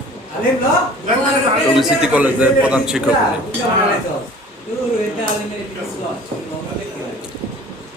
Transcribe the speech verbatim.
Tongi city কলেজের প্রধান শিক্ষক।